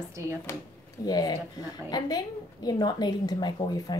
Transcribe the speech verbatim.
I think. Yeah, definitely. And then you're not needing to make all your phone